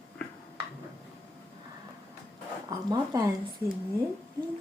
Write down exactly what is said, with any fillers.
Ama ben seni